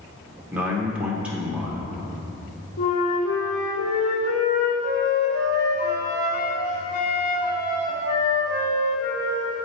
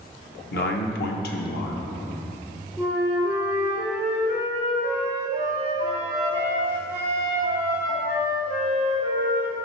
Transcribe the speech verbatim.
nine point two mile.